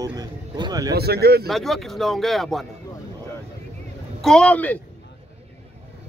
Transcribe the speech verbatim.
Najua kitu naongea bwana. Kome.